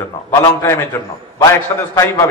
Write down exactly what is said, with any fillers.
জন্য বা লং টাইমের জন্য বা একসাথে স্থায়ীভাবে